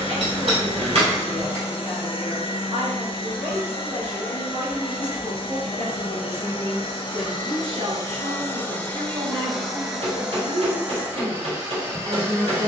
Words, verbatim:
Excellent evening to you, Helen here. I have great pleasure in inviting you to a folk festival this evening with Blue Shell Charlie's Imperial Magazine, the Blues Symphony. And you know,